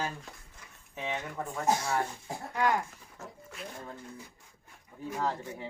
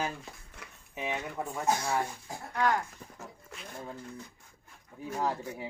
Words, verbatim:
แห่เงินพันธุพัฒน์งานในวันที่ห้าจะไปแห่